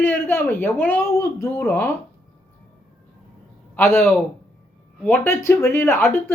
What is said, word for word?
இருக்கு. அவன் எவ்வளவு தூரம் அதை உடச்சி வெளியில் அடுத்த